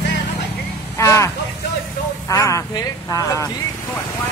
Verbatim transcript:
xe nó phải cái à à thế à, thậm chí không phải ngoài